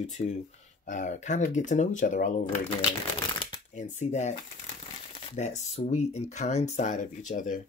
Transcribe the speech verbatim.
to uh, kind of get to know each other all over again and see that that sweet and kind side of each other